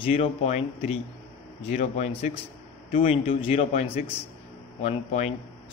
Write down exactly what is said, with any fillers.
zero point three, zero point six, two into zero point six, one point